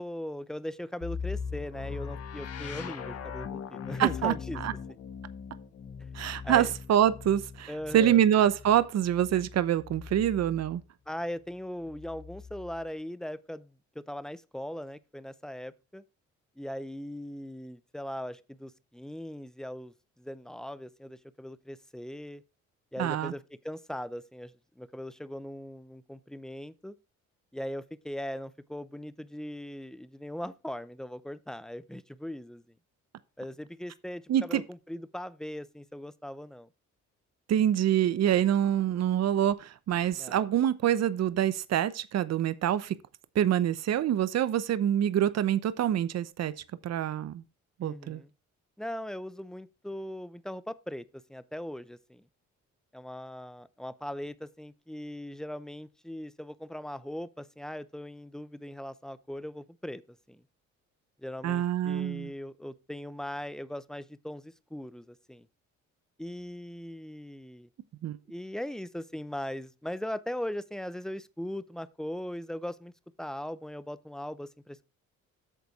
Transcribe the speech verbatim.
que eu deixei o cabelo crescer, né, e eu não e eu fiquei horrível de cabelo comprido, só disso, assim. As Aí fotos, você aham. eliminou as fotos de você de cabelo comprido ou não? Ah, eu tenho em algum celular aí da época que eu estava na escola, né, que foi nessa época, e aí, sei lá, eu acho que dos quinze aos dezenove, assim, eu deixei o cabelo crescer, e aí depois eu Ah. fiquei cansado, assim, eu meu cabelo chegou num num comprimento, e aí eu fiquei: "É, não ficou bonito de de nenhuma forma, então eu vou cortar", aí foi tipo isso, assim. Mas eu sempre quis ter, tipo, E cabelo te comprido pra ver, assim, se eu gostava ou não. Entendi. E aí não não rolou, mas Não. alguma coisa do da estética do metal fic permaneceu em você ou você migrou também totalmente a estética pra outra? Uhum. Não, eu uso muito muita roupa preta, assim, até hoje, assim. É uma é uma paleta, assim, que geralmente se eu vou comprar uma roupa, assim, ah, eu tô em dúvida em relação à cor, eu vou para o preto, assim. Geralmente Ah. eu eu tenho mai eu gosto mais de tons escuros, assim. E Uhum. e é isso, assim, mais. Mas eu até hoje, assim, às vezes eu escuto uma coisa, eu gosto muito de escutar álbum, aí eu boto um álbum, assim, pra es